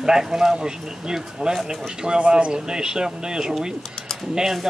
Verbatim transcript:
back when I was at Nuke Flint, and it was twelve hours a day, seven days a week, and got